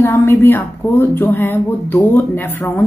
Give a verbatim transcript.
exam में भी आपको जो है वो दो नेफ्रॉन